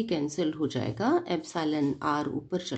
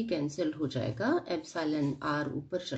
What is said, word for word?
cancel हो जाएगा, epsilon R ऊपर